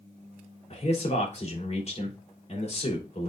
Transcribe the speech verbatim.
A hiss of oxygen reached him, and the suit,